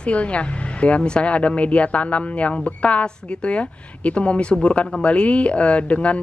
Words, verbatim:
hasilnya. Ya, misalnya ada media tanam yang bekas gitu ya, itu mau disuburkan kembali uh, dengan